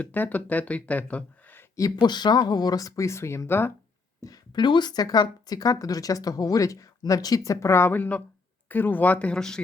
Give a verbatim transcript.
те-то, те-то і те-то. І пошагово розписуємо, да? Плюс ця карта, ці карти дуже часто говорять, навчіться правильно керувати грошима.